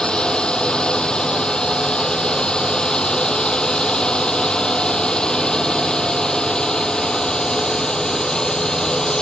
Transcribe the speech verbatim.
(no speech)